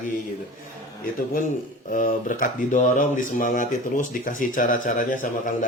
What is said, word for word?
gitu. Itu pun e, berkat didorong, disemangati terus, dikasih cara-caranya sama Kang